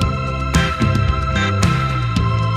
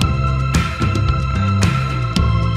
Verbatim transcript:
(no speech)